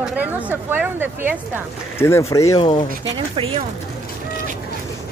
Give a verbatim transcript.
Los renos se fueron de fiesta. Tienen frío. Tienen frío.